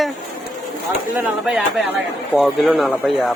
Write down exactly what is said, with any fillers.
పావు కిలో నలభై యాభై అలాగే పావు కిలో నలభై యాభై